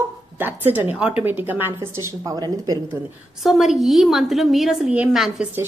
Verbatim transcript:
That's it అని automatic గా manifestation power అనేది పెరుగుతుంది. సో మరి ఈ మంత్ లో మీరు అసలు ఏం మేనిఫెస్టేషన్